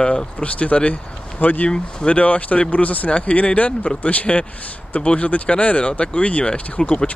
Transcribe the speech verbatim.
Prostě tady hodím video, až tady budu zase nějaký jiný den, protože to bohužel teďka nejde, no, tak uvidíme, ještě chvilku počkám.